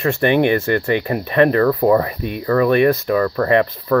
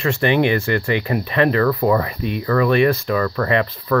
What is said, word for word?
interesting is it's a contender for the earliest or perhaps first